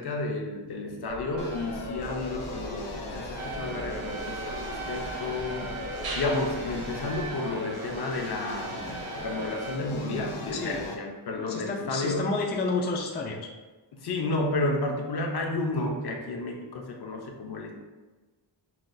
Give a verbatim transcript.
cerca de- del estadio y sí ha habido como muchas agregaciones al respecto. Digamos, empezando por lo del tema de la remodelación de movilidad, que Sí. que- perdón, Se, del está- se están estadio. modificando mucho los estadios. Sí, no, pero en particular hay uno que aquí en México se conoce como el